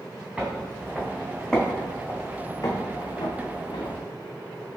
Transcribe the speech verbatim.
(no speech)